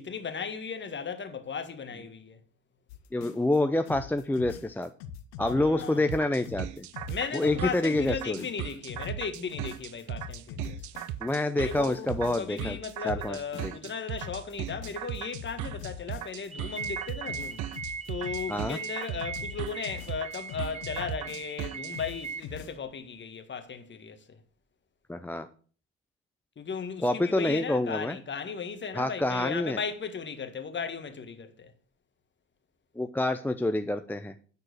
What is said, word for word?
इतनी बनाई हुई है ना, ज्यादातर बकवास ही बनाई हुई है। ये वो हो गया फास्ट एंड फ्यूरियस के साथ, अब लोग उसको देखना नहीं चाहते। मैंने वो एक ही तरीके का स्टोरी भी नहीं देखी है, मैंने तो एक भी नहीं देखी है भाई फास्ट एंड फ्यूरियस। मैं देखा हूँ इसका, बहुत देखा, चार पांच। उतना ज्यादा शौक नहीं था मेरे को। ये कहाँ से पता चला, पहले धूम हम देखते थे ना, धूम तो उसके अंदर कुछ लोगों ने तब चला था कि धूम भाई इधर से कॉपी की गई है फास्ट एंड फ्यूरियस से। हाँ, क्योंकि कॉपी तो नहीं कहूँगा मैं, कहानी वहीं से है ना। हाँ, कहानी है, बाइक पे चोरी करते हैं, वो गाड़ियों में चोरी करते हैं, वो कार्स में चोरी करते हैं।